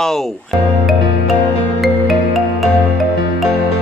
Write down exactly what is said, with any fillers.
Oh.